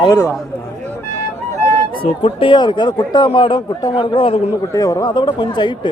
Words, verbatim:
அவர் தான். ஸோ குட்டையாக இருக்காது. குட்டை மாடும் குட்டை மாடு கூட அது இன்னும் குட்டையாக வரும். அதை விட கொஞ்சம் ஹைட்டு